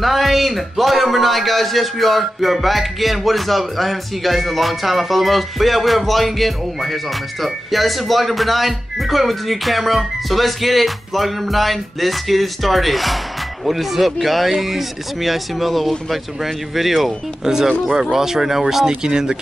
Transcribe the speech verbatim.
Nine! Vlog number nine, guys. Yes, we are. We are back again. What is up? I haven't seen you guys in a long time, my fellow Mo's. But yeah, we are vlogging again. Oh, my hair's all messed up. Yeah, this is vlog number nine. I'm recording with the new camera. So let's get it. Vlog number nine. Let's get it started. What is up, guys? It's me, Icy Mellow. Welcome back to a brand new video. What is up? We're at Ross right now. We're sneaking in the